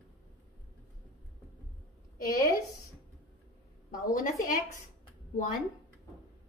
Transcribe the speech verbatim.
is, mauna si x, one,